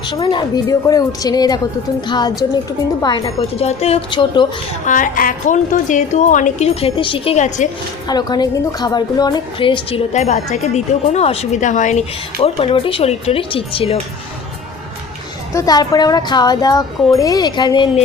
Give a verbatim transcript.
সময় না ভিডিও করে উঠছে না। এই দেখো তুতুন খাওয়ার জন্য একটু কিন্তু বায়না করছে, যতই হোক ছোটো। আর এখন তো যেহেতু অনেক কিছু খেতে শিখে গেছে, আর ওখানে কিন্তু খাবারগুলো অনেক ফ্রেশ ছিল, তাই বাচ্চাকে দিতেও কোনো অসুবিধা হয়নি, ওর মোটামুটি শরীর টরীর ঠিক ছিল। তো তারপরে আমরা খাওয়া দাওয়া করে এখানে